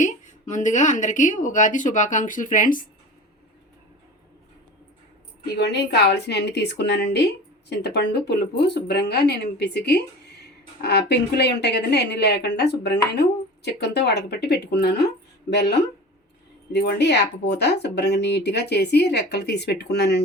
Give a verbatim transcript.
ముందుగా అందరికీ ఉగాది శుభాకాంక్షలు ఫ్రెండ్స్. ఇదిగోండి నేను కావాల్సినవన్నీ తీసుకున్నానండి. చింతపండు పులుపు శుభ్రంగా నేను పిసికి పెంకులు అవి ఉంటాయి కదండి, అన్నీ లేకుండా శుభ్రంగా నేను చిక్కన్తో వడకపెట్టి పెట్టుకున్నాను. బెల్లం, ఇదిగోండి వేపపూత శుభ్రంగా నీట్గా చేసి రెక్కలు తీసి పెట్టుకున్నానండి.